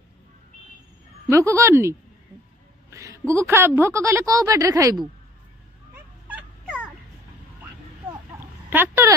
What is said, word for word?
भोक करनी गुगु खा भोक कले को पेट रे खाइबू ट्रैक्टर